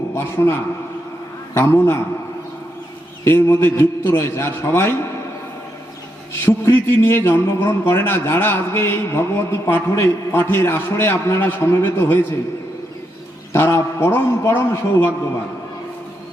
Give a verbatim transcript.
বাসনা কামনা এর মধ্যে যুক্ত রয়েছে। আর সবাই স্বীকৃতি নিয়ে জন্মগ্রহণ করে না। যারা আজকে এই ভগবতী পাঠরে পাঠের আসরে আপনারা সমবেত হয়েছে তারা পরম পরম সৌভাগ্যবান।